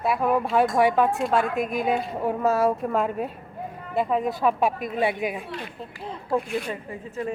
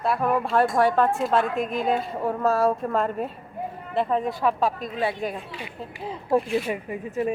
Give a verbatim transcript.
এখন ও ভয় ভয় পাচ্ছে, বাড়িতে গেলে ওর মা ওকে মারবে। দেখা যায় সব পাপ্পিগুলো এক জায়গায় চলে